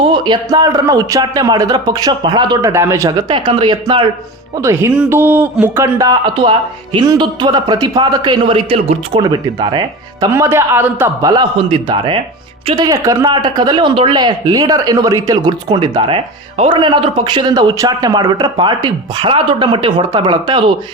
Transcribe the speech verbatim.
ಯತ್ನಾಳ್ರನ್ನ ಉಚ್ಚಾಟನೆ ಮಾಡಿದ್ರೆ ಪಕ್ಷ ಬಹಳ ದೊಡ್ಡ ಡ್ಯಾಮೇಜ್ ಆಗುತ್ತೆ. ಯಾಕಂದ್ರೆ ಯತ್ನಾಳ್ ಒಂದು ಹಿಂದೂ ಮುಖಂಡ ಅಥವಾ ಹಿಂದುತ್ವದ ಪ್ರತಿಪಾದಕ ಎನ್ನುವ ರೀತಿಯಲ್ಲಿ ಗುರುತಿಸ್ಕೊಂಡು ಬಿಟ್ಟಿದ್ದಾರೆ, ತಮ್ಮದೇ ಆದಂಥ ಬಲ ಹೊಂದಿದ್ದಾರೆ, ಜೊತೆಗೆ ಕರ್ನಾಟಕದಲ್ಲಿ ಒಂದೊಳ್ಳೆ ಲೀಡರ್ ಎನ್ನುವ ರೀತಿಯಲ್ಲಿ ಗುರುತಿಸ್ಕೊಂಡಿದ್ದಾರೆ. ಅವರನ್ನೇನಾದರೂ ಪಕ್ಷದಿಂದ ಉಚ್ಚಾಟನೆ ಮಾಡಿಬಿಟ್ರೆ ಪಾರ್ಟಿ ಬಹಳ ದೊಡ್ಡ ಮಟ್ಟಿಗೆ ಹೊಡೆತ ಬೀಳುತ್ತೆ. ಅದು